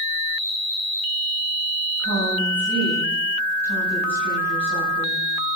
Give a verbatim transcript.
Column Z. Taunted the stranger softly.